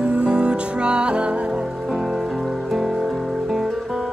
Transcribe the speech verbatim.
try.